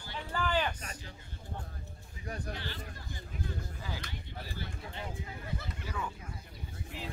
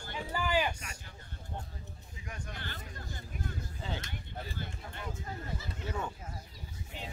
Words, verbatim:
Elias! Oh.